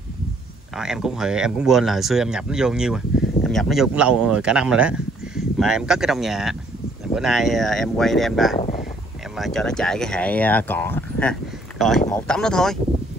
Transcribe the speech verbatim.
Đó, em cũng hồi em cũng quên là hồi xưa em nhập nó vô nhiêu rồi. Em nhập nó vô cũng lâu rồi, cả năm rồi đó. Mà em cất cái trong nhà. Bữa nay em quay đem ra em cho nó chạy cái hệ cỏ ha. Rồi một tấm đó thôi.